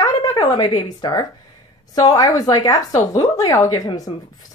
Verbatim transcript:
I'm not gonna let my baby starve. So I was like, absolutely, I'll give him some